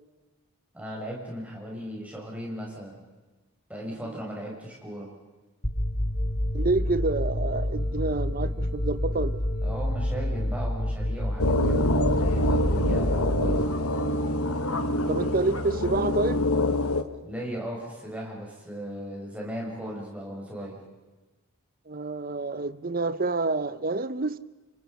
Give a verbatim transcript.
انا لعبت من حوالي شهرين مثلا، بقالي فتره ما لعبتش كوره. ليه كده؟ الدنيا معاك مش متظبطة ولا ايه؟ اه مشاغل بقى ومشاريع وحاجات كده، فالدنيا بتبقى بايظه. طب انت ليك في السباحة طيب؟ ليا اه في السباحه، بس آه، زمان خالص بقى وانا صغير. آه الدنيا فيها يعني لسه